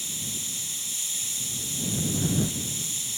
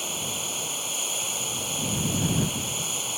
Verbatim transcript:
(no speech)